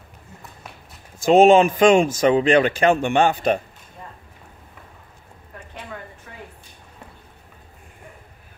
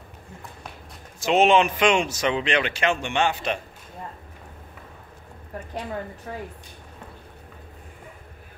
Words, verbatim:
It's all on film, so we'll be able to count them after. Yeah. Got a camera in the trees.